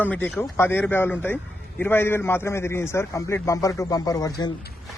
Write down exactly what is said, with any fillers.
Automatic పది air బ్యాగులు ఉంటాయి. ఇరవై ఐదు వేలు మాత్రమే తిరిగింది sir. Complete bumper to bumper original